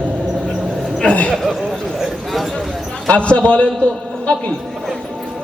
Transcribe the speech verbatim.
আচ্ছা বলেন তো কি